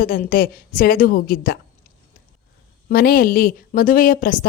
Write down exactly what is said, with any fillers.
ದಂತೆ ಸೆಳೆದು ಹೋಗಿದ್ದ. ಮನೆಯಲ್ಲಿ ಮದುವೆಯ ಪ್ರಸ್ತಾವ